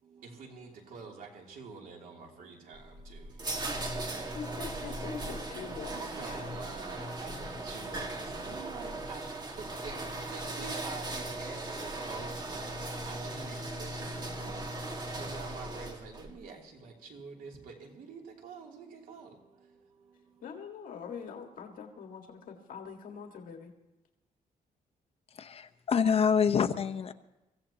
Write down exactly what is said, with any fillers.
If we need to close, I can chew on it on my free time too. Let me actually like chew on this, but if we need to close, we can close. No, no, no. I mean, I, I definitely want you to cook. Ali, come on through, baby. I know. I was just saying